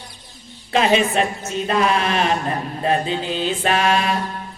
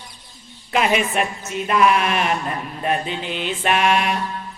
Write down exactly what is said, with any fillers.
कहे सच्चिदानंद दिनेशा।